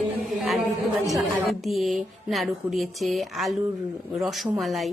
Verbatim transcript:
আর দেখতে পাচ্ছ আলু দিয়ে নাড়ু কুড়িয়েছে, আলুর রসমালাই।